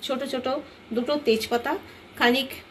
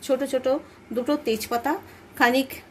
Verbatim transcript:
ছোট ছোট দুটো তেজপাতা, খানিক